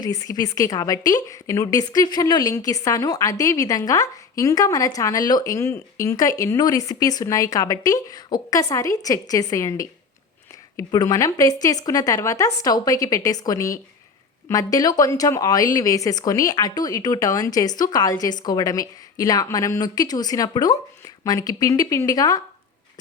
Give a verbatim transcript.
రెసిపీస్కి కాబట్టి నేను డిస్క్రిప్షన్లో లింక్ ఇస్తాను. అదేవిధంగా ఇంకా మన ఛానల్లో ఇంకా ఎన్నో రెసిపీస్ ఉన్నాయి కాబట్టి ఒక్కసారి చెక్ చేసేయండి. ఇప్పుడు మనం ప్రెస్ చేసుకున్న తర్వాత స్టవ్ పైకి పెట్టేసుకొని మధ్యలో కొంచెం ఆయిల్ని వేసేసుకొని అటు ఇటు టర్న్ చేస్తూ కాల్ చేసుకోవడమే. ఇలా మనం నొక్కి చూసినప్పుడు మనకి పిండి పిండిగా